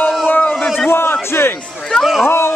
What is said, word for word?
whole world is watching. The whole